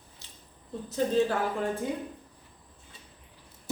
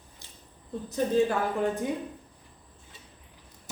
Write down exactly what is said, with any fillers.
উচ্ছে দিয়ে ডাল করেছি।